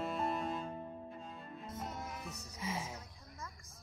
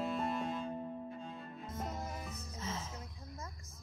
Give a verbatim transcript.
This is